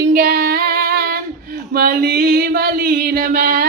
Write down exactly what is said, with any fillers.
Mali, mali naman.